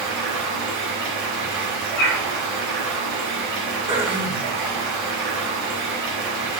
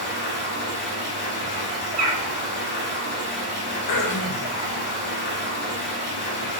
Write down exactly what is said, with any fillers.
(no speech)